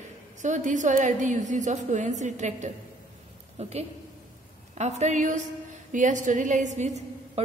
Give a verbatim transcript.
So these all are the uses of two N retractor. Okay. After use, we are sterilized with